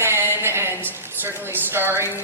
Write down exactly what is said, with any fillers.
and certainly starring